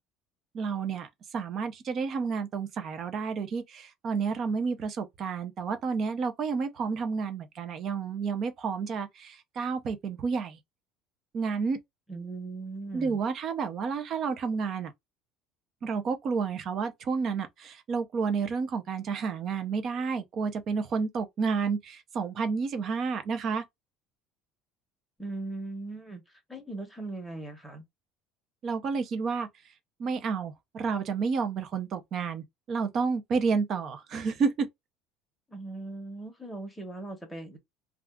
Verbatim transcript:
เราเนี่ยสามารถที่จะได้ทำงานตรงสายเราได้โดยที่ตอนเนี้ยเราไม่มีประสบการณ์แต่ว่าตอนเนี้ยเราก็ยังไม่พร้อมทำงานเหมือนกันอะยังยังไม่พร้อมจะก้าวไปเป็นผู้ใหญ่งั้นอืหรือว่ามถ้าแบบว่าล่าถ้าเราทำงานอะเราก็กลัวไงคะว่าช่วงนั้นน่ะเรากลัวในเรื่องของการจะหางานไม่ได้กลัวจะเป็นคนตกงานสองพันยี่สิบห้านะคะอืมแล้วอย่างงี้เราทำยังไงอะคะเราก็เลยคิดว่าไม่เอาเราจะไม่ยอมเป็นคนตกงานเราต้องไปเรียนต่อ อ๋อคือเราก็คิดว่าเราจะไป